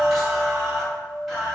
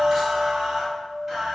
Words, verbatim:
(no speech)